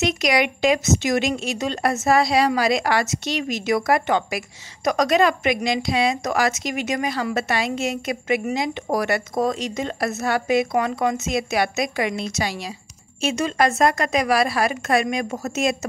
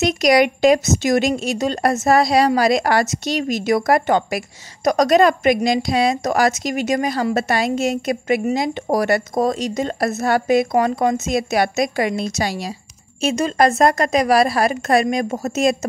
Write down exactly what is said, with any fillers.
Basic care tips during Eid ul Azha है हमारे आज की वीडियो का टॉपिक। तो अगर आप प्रेग्नेंट हैं तो आज की वीडियो में हम बताएंगे कि प्रेग्नेंट औरत को ईद उल अज़हा पे कौन कौन सी एहतियातें करनी चाहिए। ईद उल अज़हा का त्यौहार हर घर में बहुत ही